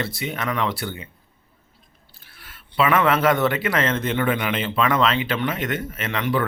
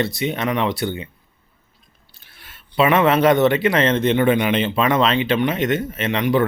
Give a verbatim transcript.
ஆனால் நான் வச்சுருக்கேன். பணம் வாங்காத வரைக்கும் நான் இது என்னுடைய நாணயம். பணம் வாங்கிட்டோம்னா இது என் நண்பருடைய